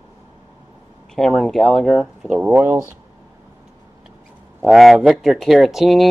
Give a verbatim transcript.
Cameron Gallagher for the Royals. Uh, Victor Caratini